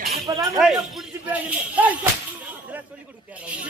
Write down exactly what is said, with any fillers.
இப்பதான் புடிச்சு பேசுறேன். இதெல்லாம் சொல்லி கொடுத்தியாரா?